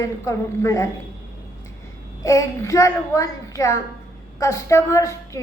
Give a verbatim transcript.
कडून मिळाली. एंजल वनच्या कस्टमर्सची